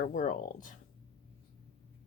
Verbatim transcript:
world.